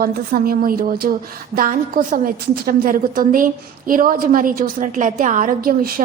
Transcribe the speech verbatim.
కొంత సమయము ఈరోజు దానికోసం వెచ్చించడం జరుగుతుంది. ఈరోజు మరి చూసినట్లయితే ఆరోగ్యం విషయం